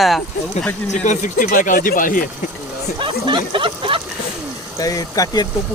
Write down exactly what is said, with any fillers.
chicken sixty five गावची पाळी आहे काही काठी एक टोपू